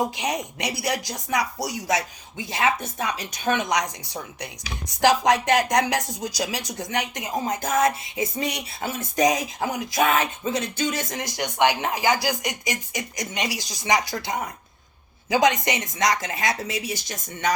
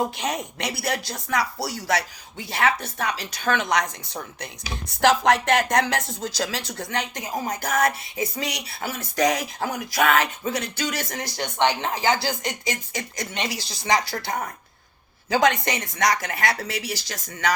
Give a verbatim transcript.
okay. Maybe they're just not for you. Like, we have to stop internalizing certain things. Stuff like that, that messes with your mental, because now you're thinking, oh my God, it's me. I'm going to stay. I'm going to try. We're going to do this. And it's just like, nah, y'all just, it, it's, it, it, maybe it's just not your time. Nobody's saying it's not going to happen. Maybe it's just not.